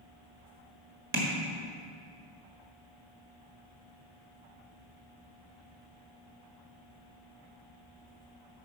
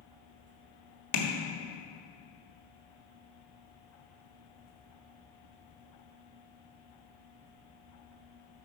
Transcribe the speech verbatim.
(no speech)